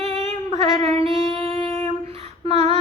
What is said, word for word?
भरणे